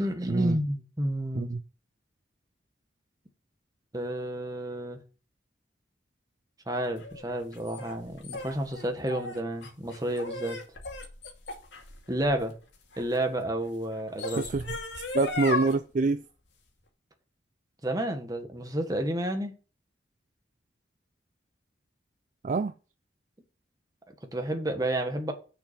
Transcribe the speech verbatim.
أه مش عارف مش عارف بصراحة، يعني مبتفرجش على مسلسلات حلوة من زمان مصرية بالذات. اللعبة اللعبة أو آه، أشغال شقة. مسلسلات نور نور الشريف. زمان ده المسلسلات القديمة يعني. اه. كنت بحب يعني بحب